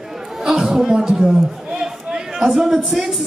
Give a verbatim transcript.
Ach, Romantiker. Also wenn wir zehn